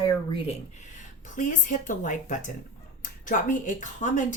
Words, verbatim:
entire reading, please hit the like button. Drop me a comment